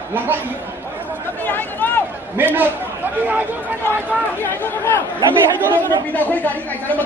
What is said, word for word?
là các men là